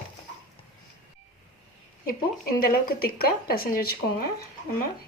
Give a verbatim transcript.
இப்போது இந்த அளவுக்கு திக்காக பிசைஞ்சு வச்சுக்கோங்க. நம்ம